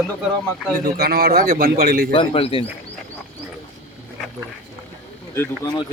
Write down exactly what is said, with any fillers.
ધંધો કરવા માંગતા હોય દુકાનો વાળા કે બંધ પડેલી છે બંધ પડતી જે દુકાનો